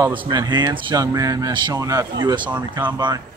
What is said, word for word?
All this man Hands, young man, man, showing up at the U S Army Combine.